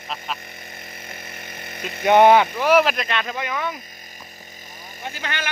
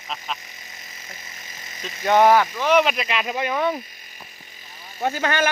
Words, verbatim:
สุดยอดโอ้บรรยากาศสบายน้องว่าสิมาหาเรา